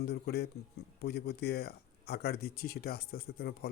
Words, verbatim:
সুন্দর করে প্রজাপতি আকার দিচ্ছি, সেটা আস্তে আস্তে তারা ফল